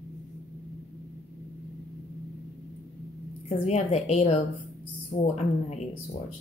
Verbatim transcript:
Because we have the Eight of Swords. I mean, not Eight of Swords.